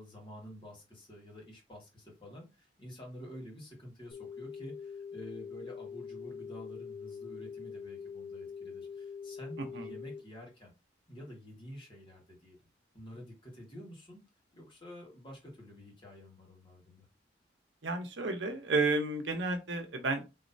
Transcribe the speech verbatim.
zamanın baskısı ya da iş baskısı falan insanları öyle bir sıkıntıya sokuyor ki e, böyle abur cubur gıdaların hızlı üretimi de belki bunda etkilidir. Sen Hı hı. yemek yerken ya da yediğin şeylerde diyelim. Bunlara dikkat ediyor musun? Yoksa başka türlü bir hikaye mi var onun ardında? Yani şöyle, emm, genelde e, ben